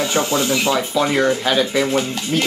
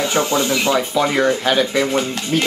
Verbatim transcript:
Choke would have been probably funnier had it been when Mika